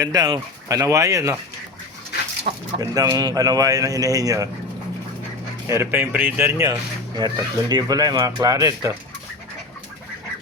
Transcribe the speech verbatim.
Ganda oh, kanawayan no. Gandang kanawayan ng inahin nyo. Meron pa yung breeder nyo. May tatlong libo lang yung mga claret to.